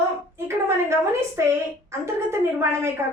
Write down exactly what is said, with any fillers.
ఇక్కడ మనం గమనిస్తే అంతర్గత నిర్మాణమే కాకుండా